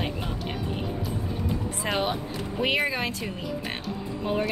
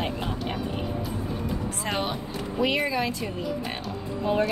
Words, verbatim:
like not happy. So we are going to leave now. Well, we're